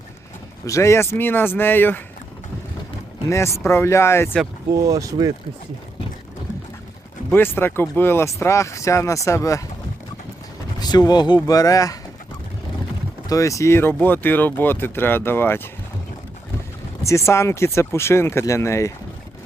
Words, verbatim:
Вже Ясміна з нею не справляється по швидкості. Бистра кобила, страх, вся на себе всю вагу бере. Тобто їй роботи і роботи треба давати. Ці санки – це пушинка для неї.